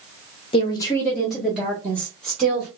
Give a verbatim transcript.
They retreated into the darkness, still